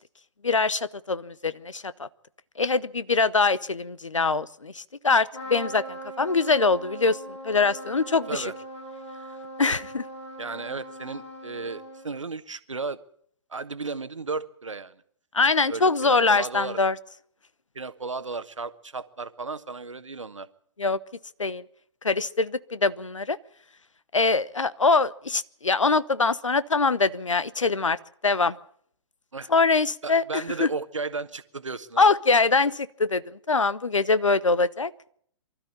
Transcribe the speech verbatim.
gittik. Birer shot atalım üzerine, shot attık. E hadi bir bira daha içelim, cila olsun, içtik. Artık benim zaten kafam güzel oldu, biliyorsun. Tolerasyonum çok Tabii. düşük. Yani evet, senin e, sınırın üç bira, hadi bilemedin dört bira yani. Aynen, böyle çok zorlarsan dört. Pina coladalar, şart, şatlar falan sana göre değil onlar. Yok, hiç değil. Karıştırdık bir de bunları. Ee, o işte, ya o noktadan sonra tamam dedim ya, içelim artık, devam. Sonra işte bende de ok yaydan çıktı diyorsun. Ok yaydan çıktı dedim. Tamam, bu gece böyle olacak.